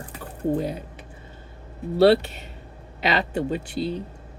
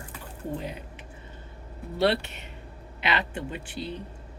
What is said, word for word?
quick. Look at the witchy